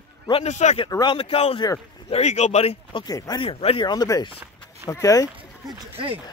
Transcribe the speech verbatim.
Run to second, around the cones here. There you go, buddy. Okay, right here, right here on the base. Okay? Hey,